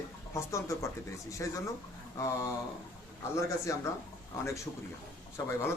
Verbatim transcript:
হস্তান্তর করতে পেরেছি। সেই জন্য আল্লাহর কাছে আমরা অনেক শুকরিয়া। সবাই ভালো